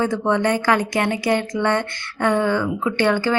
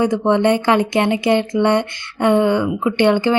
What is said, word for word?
ഇതുപോലെ കളിക്കാനൊക്കെ ആയിട്ടുള്ള കുട്ടികൾക്ക്